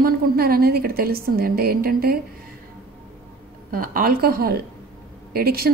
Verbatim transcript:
ఏమనుకుంటున్నారు అనేది ఇక్కడ తెలుస్తుంది. అంటే ఏంటంటే ఆల్కహాల్ ఎడిక్షన్